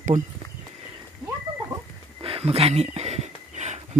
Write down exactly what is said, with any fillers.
pun. Magani.